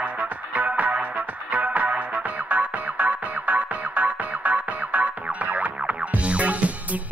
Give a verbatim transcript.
(no speech)